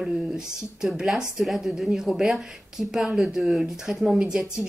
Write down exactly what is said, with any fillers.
Le site Blast là, de Denis Robert qui parle de, du traitement médiatique